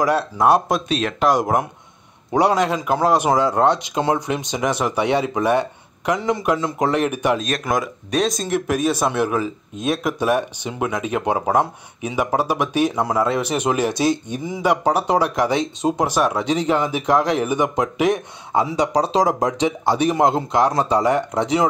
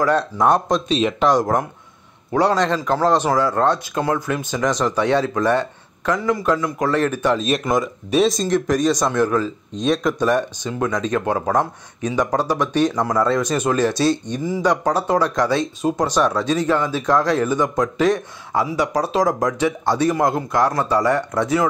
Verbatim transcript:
நாற்பத்தி எட்டாவது படம் உலகநாயகன் கமலஹாசனோட ராஜ் கமல் ஃபிலிம்ஸ் இன்டர்நேஷனல் தயாரிப்பில் கண்ணும் கண்ணும் கொள்ளையடித்தால் இயக்குனர் தேசிங்கு பெரியசாமி அவர்கள் இயக்கத்தில் சிம்பு நடிக்க போகிற படம். இந்த படத்தை பற்றி நம்ம நிறைய விஷயம் சொல்லியாச்சு. இந்த படத்தோட கதை சூப்பர் ஸ்டார் ரஜினிகாந்துக்காக எழுதப்பட்டு அந்த படத்தோட பட்ஜெட் அதிகமாகும் காரணத்தால் ரஜினியோட